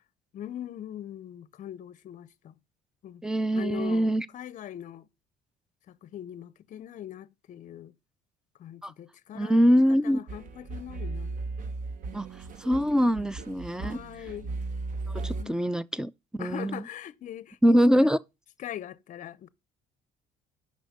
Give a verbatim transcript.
うーん、感動しました。うん、あの、ええ海外の作品に負けてないなっていう感じで、う力の入れーん。方が半端じゃないなって思あ、いましたね。そうなんですね。はい。あ、ちょっと見なきゃ。うーん。えいつか機会があったら